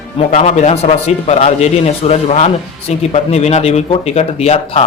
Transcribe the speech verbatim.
मोकामा विधानसभा seat पर RJD ने सूरजभान सिंह की पत्नी वीणा देवी को टिकट दिया था।